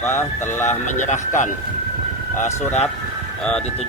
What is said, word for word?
telah menyerahkan uh, surat uh, ditujukan